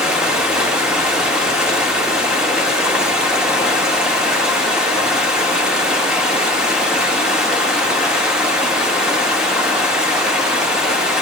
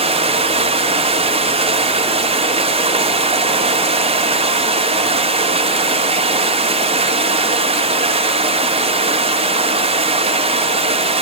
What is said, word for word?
(no speech)